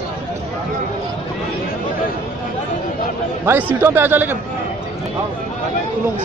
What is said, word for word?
भाई सीटों पे आ जाओ लेकिन